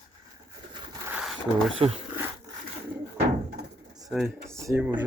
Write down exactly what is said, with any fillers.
Ось цей сів уже.